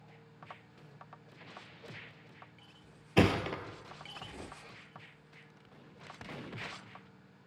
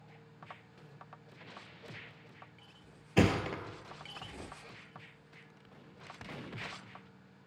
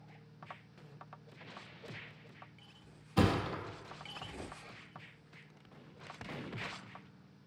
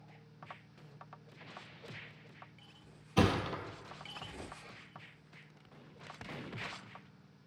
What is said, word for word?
(no speech)